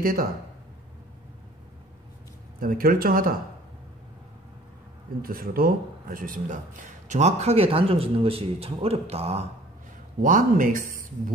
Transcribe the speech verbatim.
되다, 그 다음에 결정하다 이런 뜻으로도 알 수 있습니다. 정확하게 단정 짓는 것이 참 어렵다. What makes